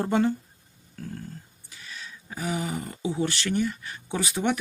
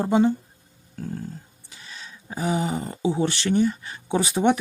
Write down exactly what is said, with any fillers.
Орбану, Угорщині користуватися